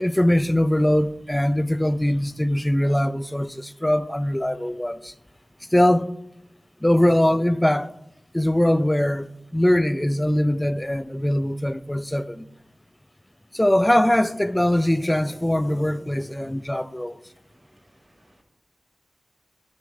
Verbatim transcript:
information overload, and difficulty in distinguishing reliable sources from unreliable ones. Still, the overall impact is a world where learning is unlimited and available twenty-four seven. So, how has technology transformed the workplace and job roles?